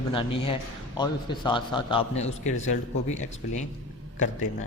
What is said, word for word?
बनानी है और उसके साथ साथ आपने उसके रिज़ल्ट को भी एक्सप्लेन कर देना है।